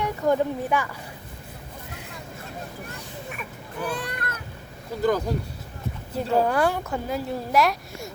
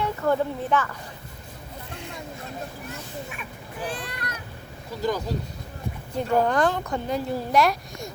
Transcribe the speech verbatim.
걸읍니다. 손 들어, 손. 지금 걷는 중인데